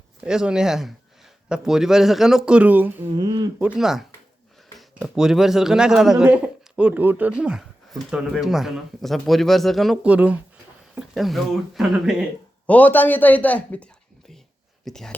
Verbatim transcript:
ए सोन्या त्या पोरीबारीसारखं नको करू. उठ मा त्या पोरीबारीसारखं नाही करा लागत. उठ उठ उठ मा मा असा पोरीबारीसारखं नको करू. हो आता मी येता येत आहे भीती आली भीती आली